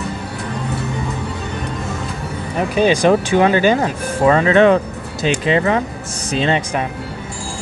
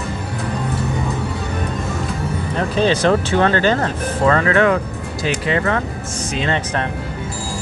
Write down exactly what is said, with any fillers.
Okay, so two hundred in and four hundred out. Take care, everyone. See you next time.